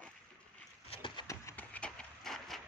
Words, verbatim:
(no speech)